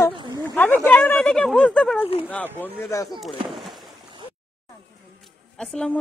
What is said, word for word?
আমি ক্যামেরা দেখে বুঝতে পেরেছি না ফোন দিয়ে আসো পড়ে। আসসালামু